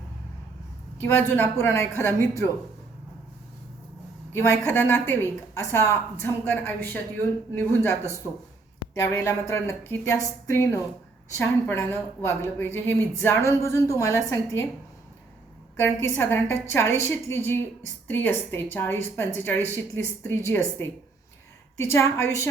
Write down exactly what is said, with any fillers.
किंवा जुना पुराणा एखादा मित्र किंवा एखादा नातेवाईक असा झमकन आयुष्यात येऊन निघून जात असतो, त्यावेळेला मात्र नक्की त्या स्त्रीनं शहाणपणानं वागलं पाहिजे. हे मी जाणून बुजून तुम्हाला सांगते, कारण की साधारणतः चाळीशीतली जी स्त्री असते, चाळीस पंचेचाळीशीतली स्त्री जी असते, तिच्या आयुष्यात